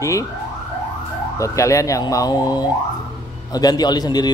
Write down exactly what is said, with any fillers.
Buat kalian yang mau ganti oli sendiri